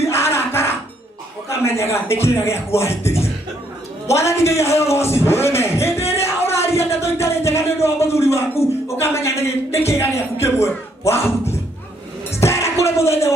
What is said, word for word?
arakara ukamenyaga nikirira gya kuahitiria wana nginya hayo gosi amen hindire oraria ndeto itare njega ni ndo muthuri waku ukamenya nikirira gya kukimwe wahutire stara kule muthenya